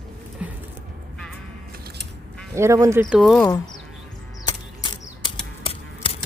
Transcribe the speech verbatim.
여러분들도